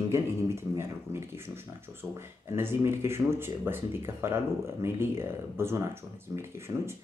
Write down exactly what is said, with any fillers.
ግን ኢኒቢት የሚያደርጉ ሜዲኬሽኖች ናቸው ሶ እነዚህ ሜዲኬሽኖች በስንት ይከፈላሉ ሜሊ ብዙ ናቸው እነዚህ ሜዲኬሽኖች